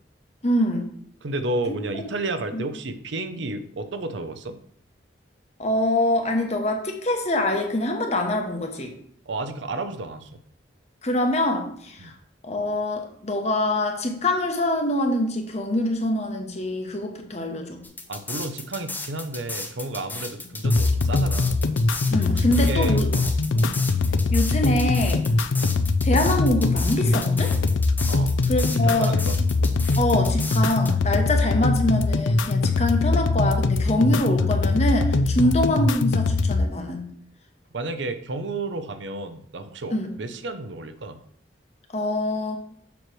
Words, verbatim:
음. 근데 너 뭐냐 이탈리아 갈 때 혹시 비행기 어떤 거 타고 갔어? 어, 아니, 너가 티켓을 아예 그냥 한 번도 안 알아본 거지. 어 아직 알아보지도 않았어. 그러면, 음. 어, 너가 직항을 선호하는지 경유를 선호하는지 그것부터 알려줘. 아 물론 직항이 좋긴 한데 경우가 아무래도 금전적으로 좀 싸잖아. 음, 근데 또 그게 요- 요즘에 대한항공 그렇게 안 비싸거든? 어 그래서, 얼마인가? 어, 직항, 날짜 잘 맞으면은 그냥 직항이 편할 거야. 근데 경유로 올 거면은 중동항공사 추천해, 나는. 만약에 경으로 가면 나 혹시 어- 몇 음. 시간 정도 걸릴까? 어,